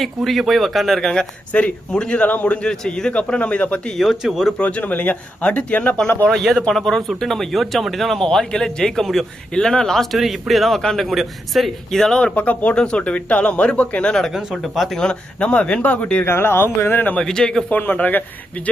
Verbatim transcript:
குறுகி போய் உக்காந்து இருக்காங்க. சரி, முடிஞ்சதெல்லாம் முடிஞ்சிருச்சு, இதுக்கப்புறம் நம்ம இதை பத்தி யோசிச்சு ஒரு பிரயோஜனம் இல்லைங்க. அடுத்து என்ன பண்ண போறோம், ஏது பண்ண போறோம்னு சொல்லிட்டு நம்ம யோசிச்சா மட்டும்தான் நம்ம வாழ்க்கையில ஜெயிக்க முடியும். இல்லைன்னா லாஸ்ட் வரை இப்படியே தான் உக்காந்துக்க முடியும். சரி, இதெல்லாம் ஒரு பக்கம் போட்டுன்னு சொல்லிட்டு விட்டாலும் மறுபக்கம் என்ன நடக்குன்னு சொல்லிட்டு பாத்தீங்கன்னா நம்ம வெண்பா குட்டி இருக்காங்களா, அவங்க வந்து நம்ம விஜய்க்கு போன் பண்றாங்க. விஜய்